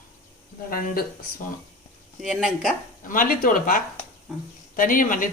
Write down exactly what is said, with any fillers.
ரெண்டு ஸ்பூன் இது என்னங்கக்கா? மல்லித்தூளுப்பா, தனியாக மல்லி